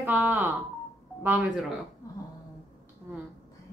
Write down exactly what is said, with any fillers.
가 마음에 들어요. 어. 음.